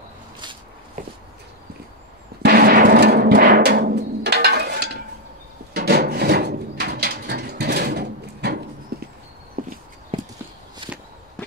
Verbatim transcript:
(no speech)